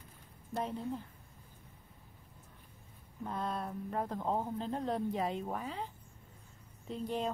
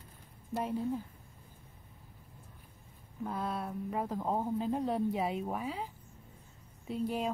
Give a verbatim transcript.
Đây nữa nè. Mà rau từng ô hôm nay nó lên dày quá. Tiên gieo